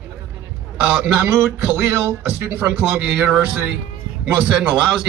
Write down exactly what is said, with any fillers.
Uh, Mahmoud Khalil, a student from Columbia University. Mohsen Mawazdi.